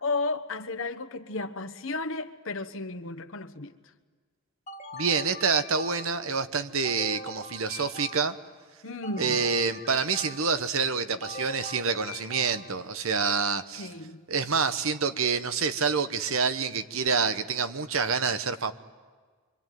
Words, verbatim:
o hacer algo que te apasione, pero sin ningún reconocimiento. Bien, esta está buena, es bastante como filosófica. Mm. Eh, para mí, sin duda, es hacer algo que te apasione sin reconocimiento. O sea, sí. Es más, siento que, no sé, salvo que sea alguien que quiera, que tenga muchas ganas de ser famoso